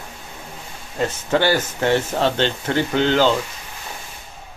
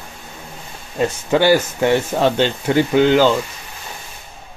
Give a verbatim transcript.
A stress test at the triple load.